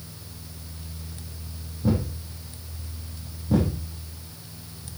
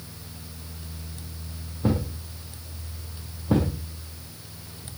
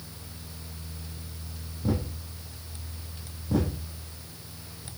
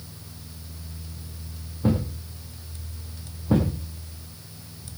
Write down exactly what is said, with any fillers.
(no speech)